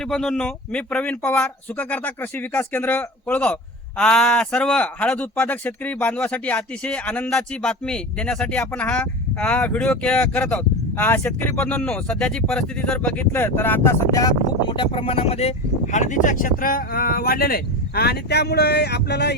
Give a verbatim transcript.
बंधूंनो, मी प्रवीण पवार, सुखकर्ता कृषी विकास केंद्र कोळगाव. सर्व हळद उत्पादक शेतकरी बांधवासाठी अतिशय आनंदाची बातमी देण्यासाठी आपण हा व्हिडिओ करत आहोत. शेतकरी बंधूंनो, सध्याची परिस्थिती जर बघितलं तर आता सध्या खूप मोठ्या प्रमाणामध्ये हळदीचे क्षेत्र वाढलेले आहे आणि त्यामुळे आपल्याला